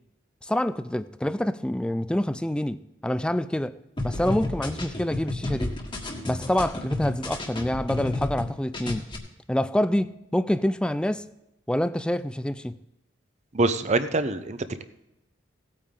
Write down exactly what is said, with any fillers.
بس طبعا كنت تكلفتها كانت مئتين وخمسين جنيه، انا مش هعمل كده، بس انا ممكن ما عنديش مشكله اجيب الشاشه دي، بس طبعا تكلفتها هتزيد اكتر، ان هي بدل الحجر هتاخد اتنين. الافكار دي ممكن تمشي مع الناس ولا انت شايف مش هتمشي؟ بص، انت ال... انت بتك...